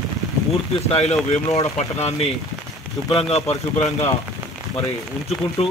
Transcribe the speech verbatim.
పూర్తి స్థాయిలో వేములవాడ పట్టణాన్ని శుభ్రంగా పరిశుభ్రంగా మరి ఉంచుకుంటూ